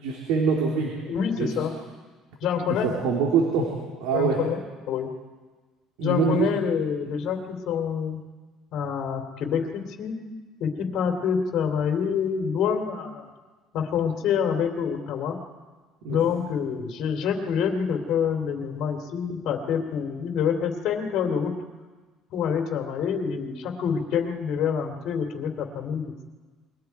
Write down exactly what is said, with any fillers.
Je fais une autre vie. Oui, c'est ça. J'en connais. Ça prend beaucoup de temps. Ah ouais. Oui. J'en connais des gens qui sont à Québec City et qui partent travailler loin à la frontière avec Ottawa. Donc, euh, j'ai vu quelqu'un dernièrement ici qui partait pour. Il devait faire cinq heures de route pour aller travailler et chaque week-end, il devait rentrer et retrouver sa famille ici.